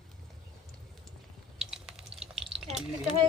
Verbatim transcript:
খেতে